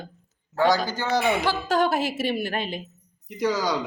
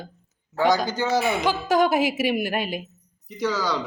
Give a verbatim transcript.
बाळा किती वेळा लावलं? फक्त हो का हे क्रीम राहिले. किती वेळा लावलं?